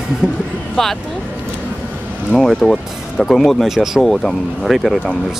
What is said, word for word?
Батл. Ну, это вот такое модное сейчас шоу, там рэперы там между